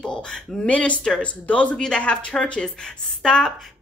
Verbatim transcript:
Ministers, those of you that have churches, stop